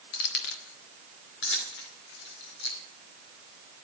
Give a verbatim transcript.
(no speech)